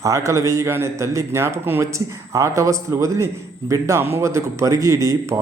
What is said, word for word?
ఆకలి వేయగానే తల్లి జ్ఞాపకం వచ్చి ఆట వస్తువులు వదిలి బిడ్డ అమ్మ వద్దకు పరిగెడి